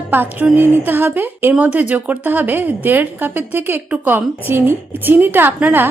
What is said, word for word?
পাত্র নিয়ে নিতে হবে। এর মধ্যে যোগ করতে হবে দেড় কাপের থেকে একটু কম চিনি। চিনিটা আপনারা